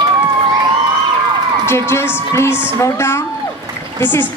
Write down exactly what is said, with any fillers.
Judges, please slow down. This is